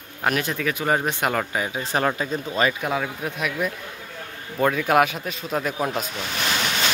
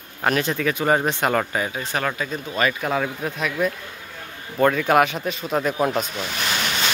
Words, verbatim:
আর নিচে থেকে চলে আসবে সালোয়ারটা। এটা সালোয়ারটা কিন্তু হোয়াইট কালারের ভিতরে থাকবে, বডির কালার সাথে সুতা দিয়ে কন্ট্রাস্ট করা।